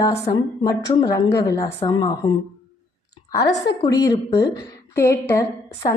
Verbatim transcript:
விலாசம் மற்றும் ரங்க விலாசம் ஆகும். அரச குடியிருப்பு, தியேட்டர்,